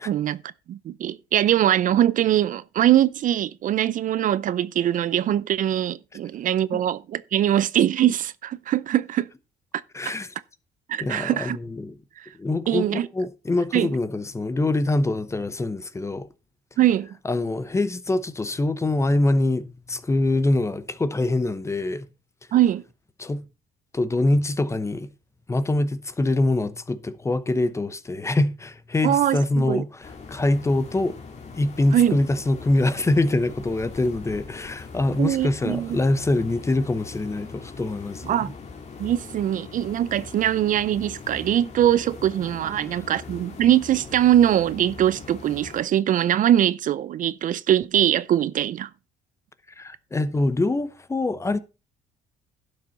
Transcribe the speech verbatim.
そんな感じで。いや、でもあの、本当に毎日同じものを食べてるので、本当に何も、何もしていないです。いや、あの、僕、僕いいね。も今家族のはい。中でその料理担当だったりはするんですけど、はい。あの、平日はちょっと仕事の合間に作るのが結構大変なんで、はい。ちょっと土日とかにまとめて作れるものは作って小分け冷凍して平ああ、日はそのすごい。解凍と一品はい。作り出しの組み合わせみたいなことをやってるので、あ、もしかしたらライフスタイル似てるかもしれないとふと思いましたね。あ、ですね。え、なんかちなみにあれですか、冷凍食品は、なんか、その加熱したものを冷凍しとくんですか、それとも生のやつを冷凍しといて焼くみたいな。えっと、両方あり